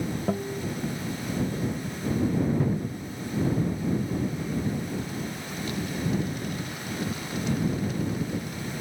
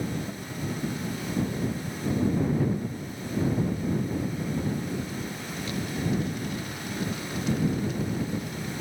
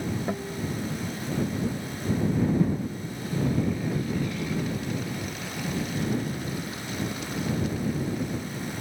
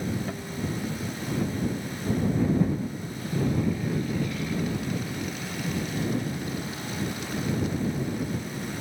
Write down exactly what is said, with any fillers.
(no speech)